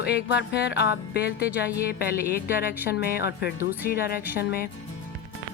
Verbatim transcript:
तो एक बार फिर आप बेलते जाइए, पहले एक डायरेक्शन में और फिर दूसरी डायरेक्शन में।